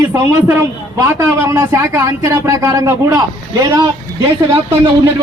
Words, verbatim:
ఈ సంవత్సరం వాతావరణ శాఖ అంచనా ప్రకారంగా కూడా లేదా దేశవ్యాప్తంగా ఉన్నటువంటి